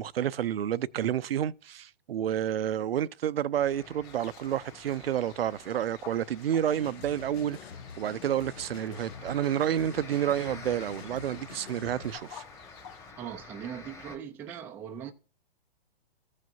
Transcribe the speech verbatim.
مختلفة اللي الولاد اتكلموا فيهم و... وانت تقدر بقى ايه ترد على كل واحد فيهم كده لو تعرف ايه رأيك، ولا تديني رأي مبدئي الأول وبعد كده اقول لك السيناريوهات. انا من رأيي ان انت تديني رأي مبدئي الأول بعد ما اديك السيناريوهات نشوف. خلاص خلينا اديك رأيي كده اولا.